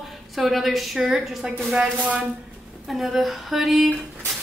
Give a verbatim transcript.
So another shirt, just like the red one. Another hoodie.